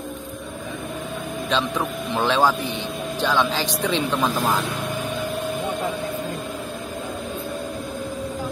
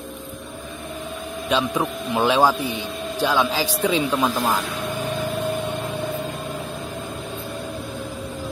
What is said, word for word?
Dump truk melewati jalan ekstrim teman-teman.